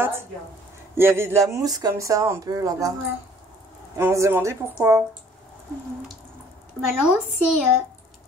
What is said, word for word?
Il y avait de la mousse comme ça un peu là-bas. Ouais. Et on se demandait pourquoi. Bah non, c'est... Euh...